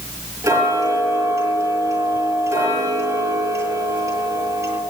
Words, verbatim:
(no speech)